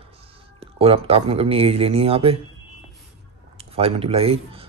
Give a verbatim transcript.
और आप आपने अपनी एज लेनी है यहाँ पे, फाइव मल्टीप्लाई एज,